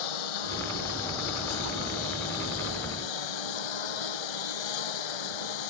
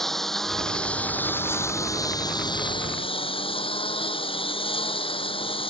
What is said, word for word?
(no speech)